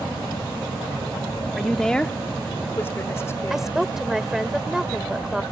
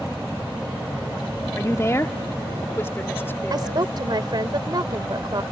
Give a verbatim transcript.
Are you there? Whispered Missus Clear. I spoke to my friend, but nothing but soft